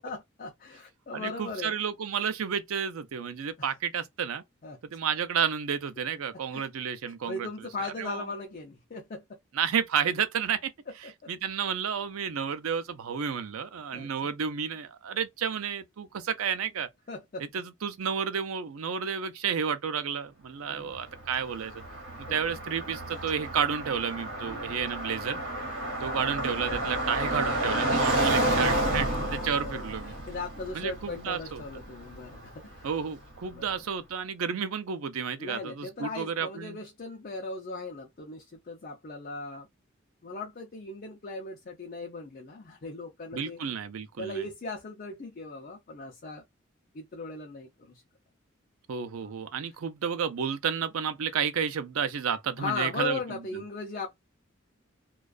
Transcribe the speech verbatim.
आणि खूप बरोबर आहे. सारे लोकं मला शुभेच्छा देत होते. म्हणजे जे पाकीट असतं ना, तर ते अच्छा. माझ्याकडे आणून देत होते नाही का. काँग्रॅच्युलेशन, म्हणजे तुमचा काँग्रॅच्युलेशन. फायदा अरे झाला वाह! म्हणा की यांनी. नाही फायदा तर नाही. मी त्यांना म्हणलं, "अहो मी नवरदेवाचा भाऊ आहे" म्हणलं आणि अच्छा. नवरदेव मी नाही. "अरे अच्छा!" म्हणे, "तू कसं काय?" नाही का. "इथं तर तूच नवरदेव नवरदेवापेक्षा हे वाटू लागला." म्हणलं, "अहो आता काय बोलायचं?" मग त्यावेळेस थ्री पीसचा तो हे काढून ठेवला मी तो हे आहे ना ब्लेझर, तो काढून ठेवला. त्यातला टाय काढून ठेवला. नॉर्मल एक शर्ट पॅन्ट त्याच्यावर फिरलो मी. म्हणजे आतला म्हणजे शर्ट खूपदा असं पॅन्टवालाच होतं. ठेवला तुम्ही. बरं. हो, हो. खूपदा असं होतं आणि गरमी पण खूप होती माहिती आहे का. नाही, आता नाही. तो ते तर सूट आहेच. वगैरे म्हणजे आपण वेस्टर्न पेहराव जो आहे ना, तो निश्चितच आपल्याला मला वाटतं ते इंडियन क्लायमेटसाठी नाही बनलेला आणि लोकांना ते बिलकुल नाही, बिलकुल त्याला नाही. एसी असेल तर ठीक आहे बाबा, पण असा इतर वेळेला नाही करू शकत. हो, हो, हो. आणि खूपदा बघा बोलताना पण आपले काही-काही शब्द असे जातात म्हणजे हां, एखादा बरोबर ना. आता इंग्रजी आप